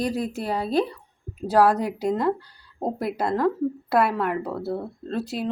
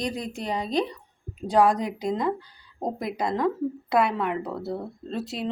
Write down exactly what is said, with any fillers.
ಈ ರೀತಿಯಾಗಿ ಜೋಳದ ಹಿಟ್ಟಿನ ಉಪ್ಪಿಟ್ಟನ್ನು ಟ್ರೈ ಮಾಡ್ಬೋದು. ರುಚಿನೂ